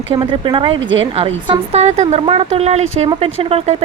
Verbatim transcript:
മുഖ്യമന്ത്രി പിണറായി വിജയൻ അറിയിച്ചു. സംസ്ഥാനത്ത് നിർമ്മാണ തൊഴിലാളി ക്ഷേമ പെൻഷനുകൾക്കായി